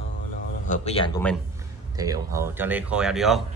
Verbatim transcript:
nó, nó hợp với dàn của mình thì ủng hộ cho Lê Khôi Audio.